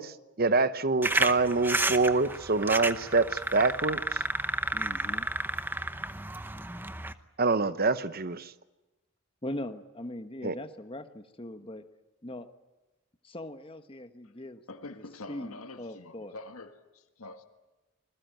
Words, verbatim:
yet actual time moves forward, so nine steps backwards. Mm-hmm. I don't know if that's what you was. Well, no, I mean, yeah, yeah. that's a reference to it, but no, somewhere else he actually gives I think the speed of thought.